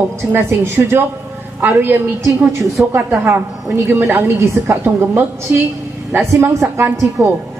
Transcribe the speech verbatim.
Cengna sing shujok aru ya meeting ko chuso kata ha unigi man angni gisa katong gamakchi nasimang sakanti ko